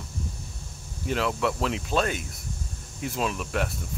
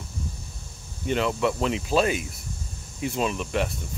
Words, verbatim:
You know, but when he plays, he's one of the best in